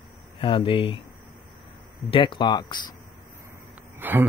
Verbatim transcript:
uh, the deck locks.